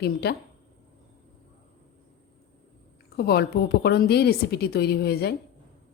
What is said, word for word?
ডিমটা। খুব অল্প উপকরণ দিয়েই রেসিপিটি তৈরি হয়ে যায়।